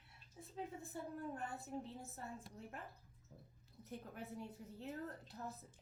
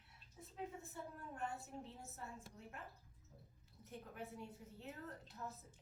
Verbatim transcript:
This will be for the Sun, Moon, Rising, Venus signs of Libra. Take what resonates with you, toss